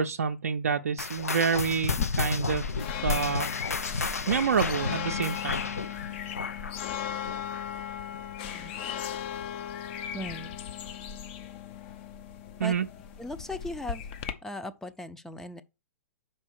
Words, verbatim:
something that is very kind of uh, memorable at the same time. Right. But mm-hmm. it looks like you have uh, a potential, and